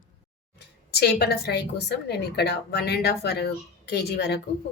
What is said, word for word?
చేపల ఫ్రై కోసం నేను ఇక్కడ వన్ అండ్ హాఫ్ వర కేజీ వరకు